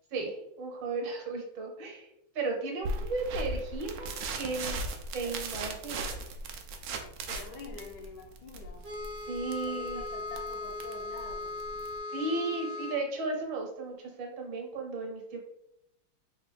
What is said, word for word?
Sí, un joven adulto, pero tiene una energía que ni te imaginas. Terrible, me lo imagino. Sí. Saltando por todos lados. Sí, sí, de hecho eso me gusta mucho hacer también cuando en mis tiempos